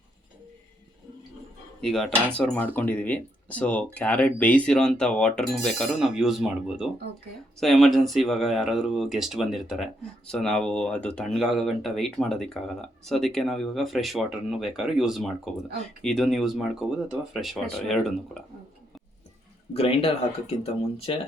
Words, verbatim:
ಈಗ transfer ಮಾಡ್ಕೊಂಡಿದೀವಿ. So carrot ಬೇಯಿಸಿರೋಂಥ ವಾಟರ್ನು ಬೇಕಾದ್ರೂ ನಾವು ಯೂಸ್ ಮಾಡ್ಬೋದು. ಸೊ ಎಮರ್ಜೆನ್ಸಿ ಇವಾಗ ಯಾರಾದರೂ ಗೆಸ್ಟ್ ಬಂದಿರ್ತಾರೆ, ಸೊ ನಾವು ಅದು ತಣ್ಣಗಾಗೋ ಗಂಟ ವೆಯ್ಟ್ ಮಾಡೋದಕ್ಕಾಗಲ್ಲ. ಸೊ ಅದಕ್ಕೆ ನಾವು ಇವಾಗ ಫ್ರೆಶ್ ವಾಟರ್ನು ಬೇಕಾದ್ರೂ ಯೂಸ್ ಮಾಡ್ಕೋಬೋದು. ಇದನ್ನು ಯೂಸ್ ಮಾಡ್ಕೋಬೋದು ಅಥವಾ ಫ್ರೆಶ್ ವಾಟರ್ ಎರಡನ್ನೂ ಕೂಡ. ಗ್ರೈಂಡರ್ ಹಾಕೋಕ್ಕಿಂತ ಮುಂಚೆ